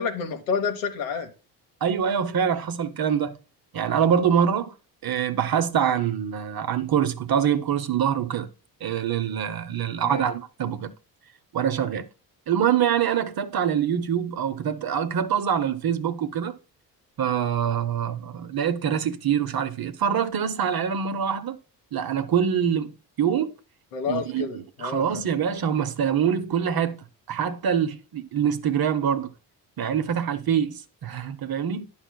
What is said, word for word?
لك من المحتوى ده بشكل عام. ايوه ايوه فعلا حصل الكلام ده. يعني انا برضو مره آه، بحثت عن آه، عن كورس، كنت عايز اجيب كورس للظهر وكده، آه، لل- للقعده على المكتب وكده وانا شغال. المهم يعني انا كتبت على اليوتيوب او كتبت أو كتبت قصدي على الفيسبوك وكده، فلقيت كراسي كتير ومش عارف ايه، اتفرجت بس على الاعلان مره واحده. لا انا كل يوم خلاص ي- كده خلاص اه. يا باشا هم استلموني في كل حته، حتى ال... الانستجرام برضو، مع اني فاتح على الفيس انت فاهمني.